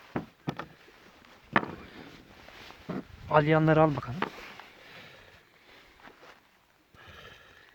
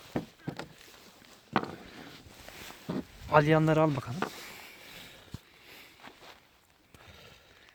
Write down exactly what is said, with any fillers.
Alyanları al bakalım.